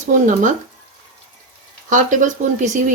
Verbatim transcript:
spoon नमक, half table spoon पिसी हुई